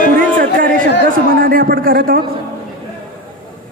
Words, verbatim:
पुढील सत्कार हे शब्दसुमनाने आपण करत आहोत.